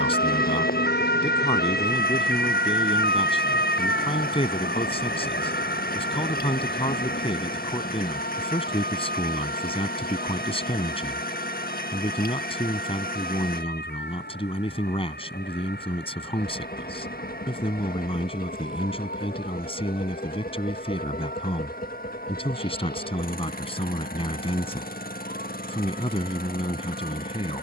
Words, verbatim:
named after. Dick Hardy, being a good-humoured, gay young bachelor and the prime favourite of both sexes, was called upon to carve the pig at the court dinner. The first week of school life is apt to be quite discouraging, and we cannot too emphatically warn the young girl not to do anything rash under the influence of homesickness. One of them will remind you of the angel painted on the ceiling of the Victory Theatre back home, until she starts telling about her summer at Narragansett. From the other, you will learn how to inhale,